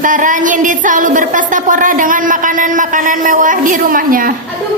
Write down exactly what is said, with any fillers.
Tara Nyindit selalu berpesta pora dengan makanan-makanan mewah di rumahnya.